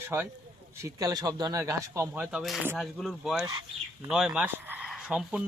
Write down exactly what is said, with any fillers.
হয়, শীতকালে সব ধরনের ঘাস কম হয়, তবে এই ঘাসগুলোর বয়স নয় মাস সম্পূর্ণ